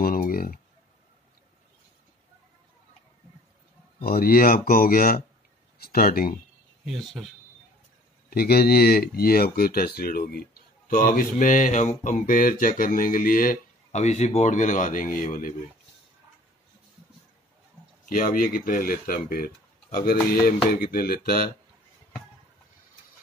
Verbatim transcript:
हो गया, और ये आपका हो गया स्टार्टिंग। Yes sir. ठीक है जी, ये ये आपकी टेस्ट रीड होगी। तो अब इसमें हम कंपेयर चेक करने के लिए अब इसी बोर्ड पे लगा देंगे, ये वाले पे, कि अब ये कितने लेता है एम्पेयर। अगर ये एम्पेयर कितने लेता है